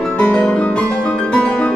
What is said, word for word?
(no speech)